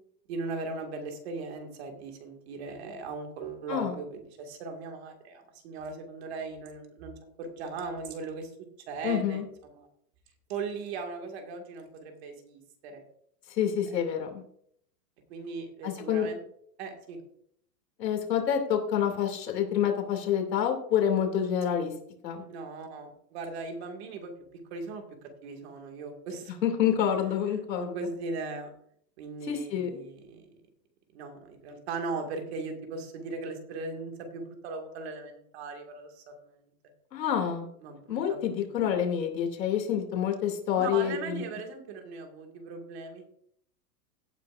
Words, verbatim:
di non avere una bella esperienza e di sentire a un colloquio Ah. che dicessero a mia madre: "Ah, ma signora, secondo lei noi non non ci accorgiamo di quello che succede", Mh-mh. insomma, follia, una cosa che oggi non potrebbe esistere. Sì, sì, sì, è Ehm, vero. e quindi, ehm, Ma secon sicuramen eh, sì. Ehm, secondo te tocca una fascia determinata fascia d'età oppure è molto generalistica? No, guarda, i bambini poi più piccoli sono, più cattivi sono. Io ho questo Concordo, ho concordo. quest'idea. Sì, sì. Quindi no, in realtà no, perché io ti posso dire che l'esperienza più brutta l'ho avuta alle elementari, paradossalmente. Ah, Ma brutta, molti dicono brutta. alle medie, cioè io ho sentito molte No, storie alle medie per di esempio non ne ho avuti problemi.